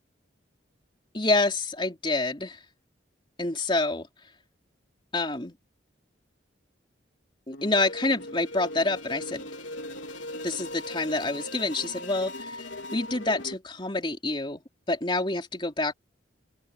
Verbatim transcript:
Yes, I did. And so, um, you know, I kind of I brought that up and I said, "This is the time that I was given." She said, "Well, we did that to accommodate you, but now we have to go back